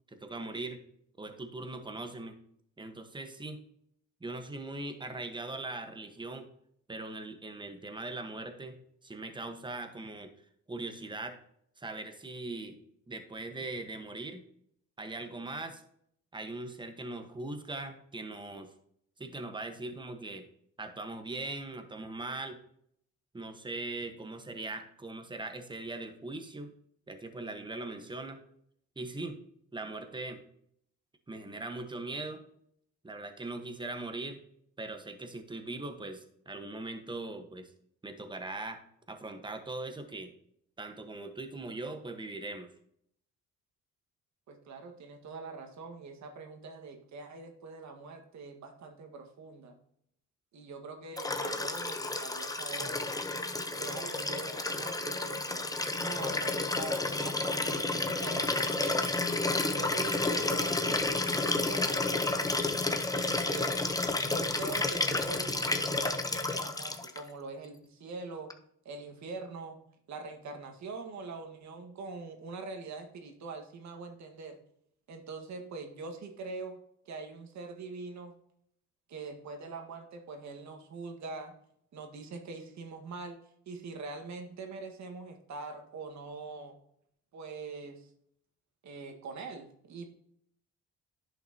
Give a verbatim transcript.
te toca morir, o es tu turno, conóceme. Entonces sí, yo no soy muy arraigado a la religión, pero en el, en el tema de la muerte sí me causa como curiosidad saber si después de, de morir hay algo más, hay un ser que nos juzga, que nos, sí, que nos va a decir como que actuamos bien, actuamos mal. No sé cómo sería, cómo será ese día del juicio, ya que pues la Biblia lo menciona. Y sí, la muerte me genera mucho miedo. La verdad que no quisiera morir, pero sé que si estoy vivo, pues algún momento pues me tocará afrontar todo eso que tanto como tú y como yo pues viviremos. Pues claro, tienes toda la razón y esa pregunta de qué hay después de la muerte es bastante profunda. Y yo creo que todos nos gustaría saber qué hay después de la muerte. Una pregunta como lo es el cielo, el infierno, la reencarnación o la unión con una realidad espiritual, si me hago entender. Entonces, pues yo sí creo que hay un ser divino que después de la muerte, pues Él nos juzga, nos dice que hicimos mal y si realmente merecemos estar o no, pues eh, con Él. Y